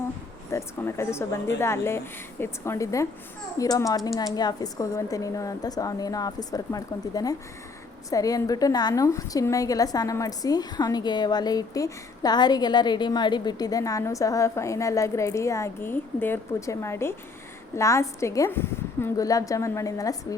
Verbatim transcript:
ತರಿಸ್ಕೊಬೇಕಾಯ್ತು. So ಬಂದಿದ್ದೆ, ಅಲ್ಲೇ ಇಟ್ಸ್ಕೊಂಡಿದ್ದೆ. ಇರೋ ಮಾರ್ನಿಂಗ್ ಹಂಗೆ ಆಫೀಸ್ಗೆ ಹೋಗುವಂತೆ ನೀನು ಅಂತ. ಸೊ ಅವನೇನೋ ಆಫೀಸ್ ವರ್ಕ್ ಮಾಡ್ಕೊತಿದ್ದಾನೆ. ಸರಿ ಅಂದ್ಬಿಟ್ಟು ನಾನು ಚಿನ್ಮಯ್ಗೆಲ್ಲ ಸ್ನಾನ ಮಾಡಿಸಿ ಅವನಿಗೆ ಒಲೆ ಇಟ್ಟು ಲಹರಿಗೆಲ್ಲ ರೆಡಿ ಮಾಡಿ ಬಿಟ್ಟಿದ್ದೆ. ನಾನು ಸಹ ಫೈನಲಾಗಿ ರೆಡಿಯಾಗಿ ದೇವ್ರ ಪೂಜೆ ಮಾಡಿ ಲಾಸ್ಟಿಗೆ ಗುಲಾಬ್ ಜಾಮೂನ್ ಮಾಡಿದ್ನಲ್ಲ ಸ್ವೀಟ್